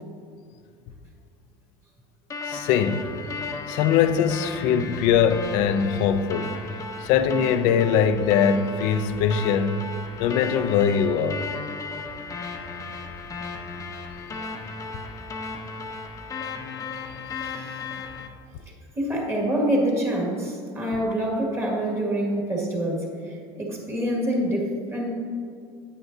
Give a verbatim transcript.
Same. Sunrises feel pure and hopeful. Starting a day like that feels special no matter where you are. If I ever get the chance, I would love to travel during festivals, experiencing different